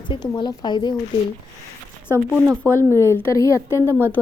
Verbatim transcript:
चे तुम्हाला फायदे होतील, संपूर्ण फल मिळेल, तर ही अत्यंत महत्त्वाची